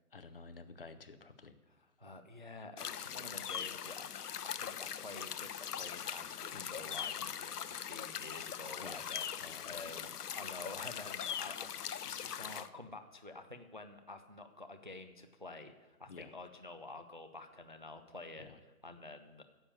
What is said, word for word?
I don't know, I never got into it properly. Uh, yeah, it's one of the games that I think I played this, I played it ago, like, fifteen years ago, whatever. Um, I know, I know, I, I, I've come back to it. I think when I've not got a game to play, I think, yeah. oh, do you know what, I'll go back and then I'll play it, yeah. and then